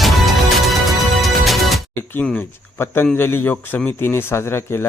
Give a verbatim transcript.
Breaking news. Patanjali योग समितीने साजरा केला